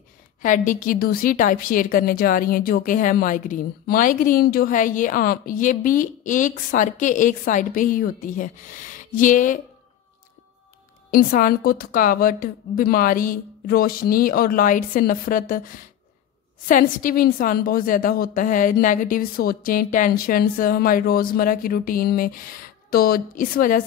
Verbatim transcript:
Headache की दूसरी type share करने जा रही हैं जो कि है माइग्रेन। माइग्रेन जो है ये आम ये भी एक सर के एक साइड पे ही होती है। ये इंसान को थकावट, बीमारी, रोशनी और लाइट से नफरत, सेंसिटिव इंसान बहुत ज़्यादा होता है, नेगेटिव सोचें, टेंशन्स हमारी रोज़मर्रा की रूटीन में, तो इस वजह से